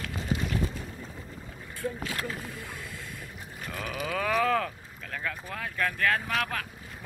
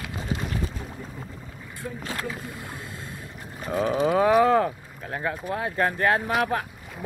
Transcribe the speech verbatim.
Oh, kalau nggak kuat gantian mah Pak.